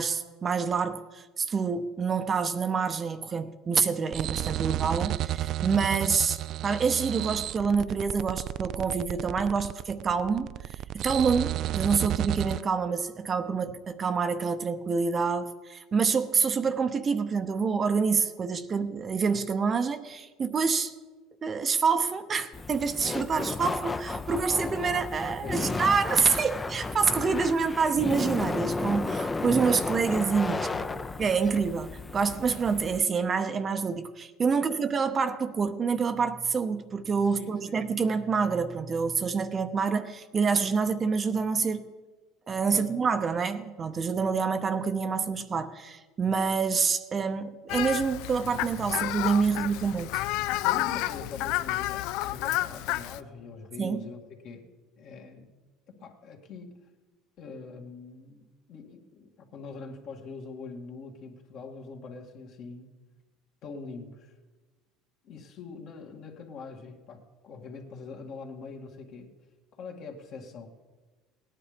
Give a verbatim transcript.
mais largo, se tu não estás na margem, a corrente no centro é bastante elevada, mas pá, é giro, eu gosto pela natureza, gosto pelo convívio também, gosto porque é calmo, acalma-me, eu não sou tipicamente calma, mas acaba por me acalmar aquela tranquilidade, mas sou, sou super competitiva, portanto eu vou, organizo coisas de, can- eventos de canoagem e depois uh, esfalfo, em vez de desfrutar, esfalfo, porque gosto de ser a primeira a, a chegar, assim, faço corridas mentais e imaginárias com, com os meus colegas e amigos. É, é incrível, gosto, mas pronto, é assim, é mais, é mais lúdico. Eu nunca fui pela parte do corpo, nem pela parte de saúde, porque eu sou geneticamente magra, pronto, eu sou geneticamente magra e aliás o ginásio até me ajuda a não ser, a não ser tão magra, não é? Pronto, ajuda-me ali a aumentar um bocadinho a massa muscular, mas hum, é mesmo pela parte mental, sobretudo em mim, resulta muito. Aos vídeos e Sim, não sei o quê. Eh, epá, aqui, ehm, e- e, pá, quando nós olhamos para os rios a olho nu aqui em Portugal, eles não parecem assim tão limpos. Isso na, na canoagem, pá, obviamente vocês andam lá no meio, não sei o quê. Qual é que é a percepção?